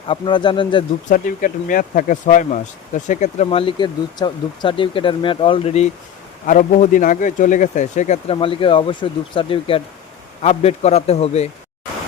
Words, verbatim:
আপনারা জানেন যে ধূপ সার্টিফিকেটের মেয়াদ থাকে ছয় মাস। তো সেক্ষেত্রে মালিকের ধূপ সার্টিফিকেটের মেয়াদ অলরেডি আরও বহুদিন আগে চলে গেছে। সেক্ষেত্রে মালিকের অবশ্যই ধূপ সার্টিফিকেট আপডেট করাতে হবে।